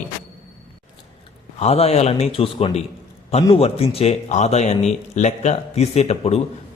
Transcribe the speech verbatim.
ఆదాయాలన్నీ చూసుకోండి. పన్ను వర్తించే ఆదాయాన్ని లెక్క తీసేటప్పుడు